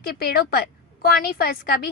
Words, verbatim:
के पेड़ों पर कॉनिफर्स का भी